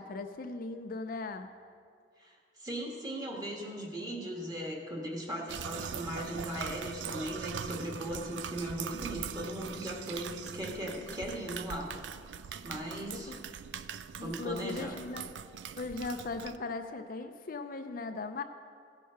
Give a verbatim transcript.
Parece lindo, né? Sim, sim, eu vejo uns vídeos é, quando eles fazem aquelas filmagens aéreas também, né, que sobrevoa assim, o filme é muito bonito. Todo mundo que já foi quer, quer, quer ir lá. Mas vamos planejar. Os lençóis aparecem até em filmes, né, da Marvel.